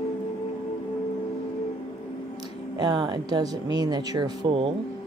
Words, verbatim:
Uh, it doesn't mean that you're a fool.